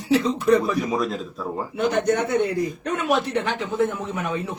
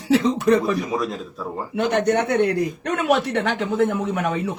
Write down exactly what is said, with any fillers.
ne ukure ko moro nyande tarwa no ta jera tereri ne une motida nake muthenya mugima na waino